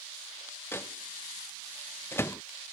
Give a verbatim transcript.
(no speech)